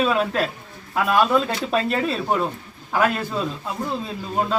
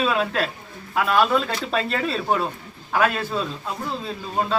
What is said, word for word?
అంతే ఆ నాలుగు రోజులు గట్టి పని చేయడం వెళ్ళిపోవడం అలా చేసేవారు. అప్పుడు నువ్వు